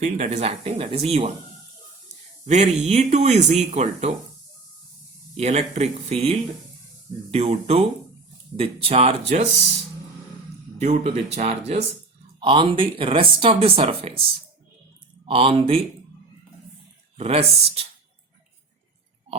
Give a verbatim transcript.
field that is acting, that is E one, where E two is equal to electric field due to the charges due to the charges on the rest of the surface on the rest